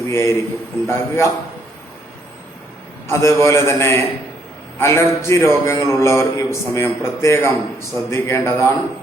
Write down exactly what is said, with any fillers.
ആയിരിക്കും ഉണ്ടാകുക. അതുപോലെ തന്നെ അലർജി രോഗങ്ങളുള്ളവർ ഈ സമയം പ്രത്യേകം ശ്രദ്ധിക്കേണ്ടതാണ്.